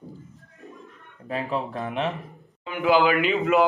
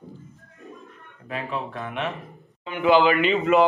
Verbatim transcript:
Bank of Ghana. Welcome to our new vlog.